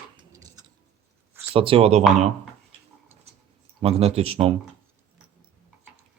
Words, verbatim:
stację ładowania magnetyczną.